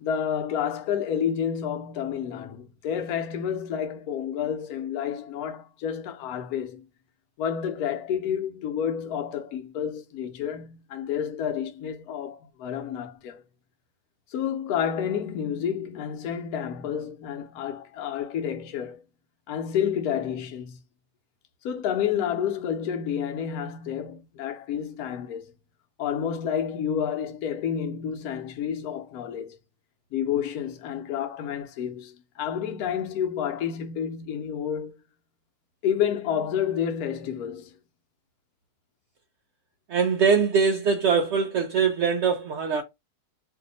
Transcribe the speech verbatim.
the classical elegance of Tamil Nadu. Their festivals like Pongal symbolize not just a harvest, but the gratitude towards of the people's nature, and there's the richness of Bharatanatyam. So, cartonic music, ancient temples, and arch- architecture, and silk traditions. So, Tamil Nadu's culture D N A has depth that feels timeless, almost like you are stepping into centuries of knowledge, devotions, and craftsmanship. Every time you participate in your even observe their festivals. And then there's the joyful cultural blend of Mahala.